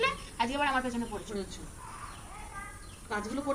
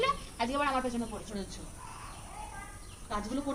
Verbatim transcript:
আজকে আবার আমার পেছনে পড়ছো কাজগুলো